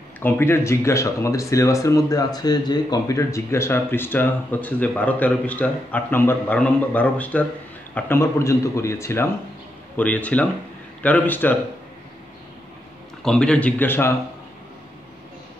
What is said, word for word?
computer জিজ্ঞাসা তোমাদের সিলেবাসের মধ্যে আছে যে কম্পিউটার জিজ্ঞাসা পৃষ্ঠা হচ্ছে যে বারো তেরো পৃষ্ঠা আট নম্বর বারো নম্বর বারো পৃষ্ঠার আট নম্বর পর্যন্ত করিয়েছিলাম পড়িয়েছিলাম তেরো পৃষ্ঠার কম্পিউটার জিজ্ঞাসা